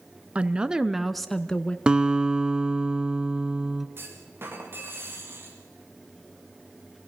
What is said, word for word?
Another mouse of the web.